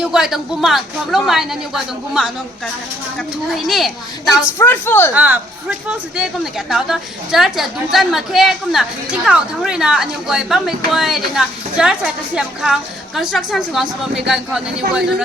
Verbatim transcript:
nhiều gọi đồng bùm mạng không lâu mai là nhiều gọi đồng bùm mạng nó cả cả thu hay nè it's fruitful à fruitful thì đây cũng là cái táo đó chả chả đúng chân mà thế cũng là chính cầu thắng rồi nè nhiều gọi bao mấy gọi để nè chả chả cái xem khang construction sự quan sự bao mấy cái còn nhiều gọi